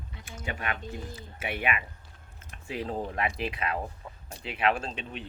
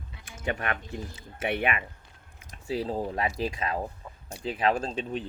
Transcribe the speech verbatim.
จะพาไปกินไก่ย่างเซโนร้านเจ๊ขาวร้านเจ๊ขาวก็ต้องเป็นผู้หญิง